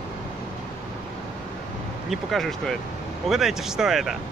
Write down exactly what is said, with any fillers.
Не покажу, что это. Угадайте, что это?